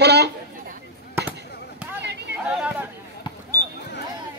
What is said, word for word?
போலாம்